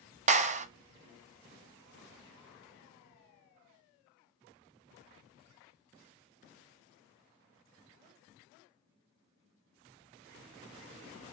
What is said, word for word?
(no speech)